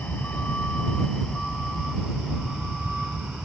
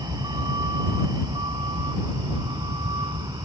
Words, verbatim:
(no speech)